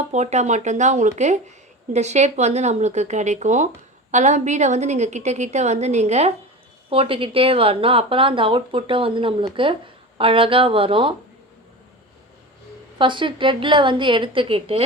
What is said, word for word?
போட்டால் மட்டும்தான் உங்களுக்கு இந்த ஷேப் வந்து நம்மளுக்கு கிடைக்கும். அதெல்லாம் பீடை வந்து நீங்கள் கிட்ட கிட்ட வந்து நீங்கள் போட்டுக்கிட்டே வரணும். அப்போ தான் அந்த அவுட்புட்டும் வந்து நம்மளுக்கு அழகாக வரும். ஃபஸ்ட்டு த்ரெட்டில் வந்து எடுத்துக்கிட்டு